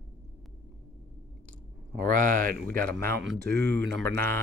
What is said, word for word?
All right, we got a Mountain Dew, number nine.